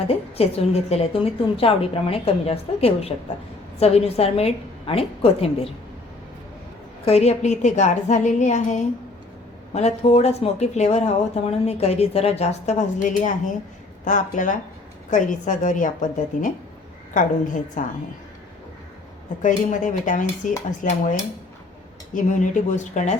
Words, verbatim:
मध्ये चेचून घेतलेलं आहे. तुम्ही तुमच्या आवडीप्रमाणे कमी जास्त घेऊ शकता. चवीनुसार मीठ आणि कोथिंबीर. कैरी आपली इथे गार झालेली आहे. मला थोडा स्मोकी फ्लेवर हवा होता म्हणून मी कैरी जरा जास्त भाजलेली आहे. तर आपल्याला कैरीचा गर या पद्धतीने काढून घ्यायचा आहे. तर कैरीमध्ये विटॅमिन सी असल्यामुळे इम्युनिटी बूस्ट करण्यास